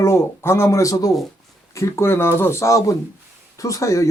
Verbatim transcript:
광화문에서도 길거리에 나와서 싸워본 투사예요.